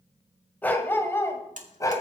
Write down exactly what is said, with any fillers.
(no speech)